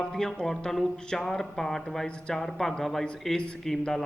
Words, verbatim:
ਕਾਫੀਆਂ ਔਰਤਾਂ ਨੂੰ ਚਾਰ ਪਾਰਟ ਵਾਈਜ਼ ਚਾਰ ਭਾਗਾਂ ਵਾਈਜ਼ ਇਸ ਸਕੀਮ ਦਾ